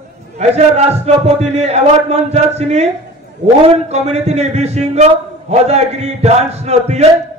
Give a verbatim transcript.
As a Rashtrapati award manjak sini one community ne bisingo hojagiri dance no tiye